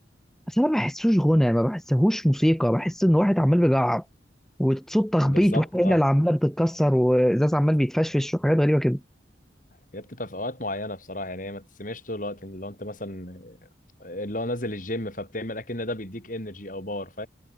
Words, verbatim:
بس انا ما بحسوش غنى، ما بحسهوش موسيقى، بحس ان واحد عمال بيجعر وصوت تخبيط بالظبط وحلل اه. عماله بتتكسر وازاز عمال بيتفشفش وحاجات غريبه كده. هي بتبقى في اوقات معينه بصراحه، يعني هي ما تسمعش طول الوقت، اللي هو انت مثلا اللي هو نازل الجيم فبتعمل اكن ده بيديك انرجي او باور، فاهم؟